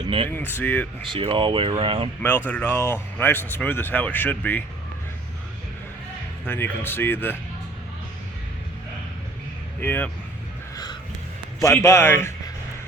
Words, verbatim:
Isn't it? You can see it. See it all the way around. Melted it all. Nice and smooth is how it should be. Then you can see the... Yep. Bye-bye.